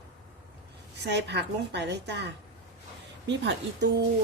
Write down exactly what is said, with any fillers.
ใส่ผักลงไปเลยจ้ามีผักอีตู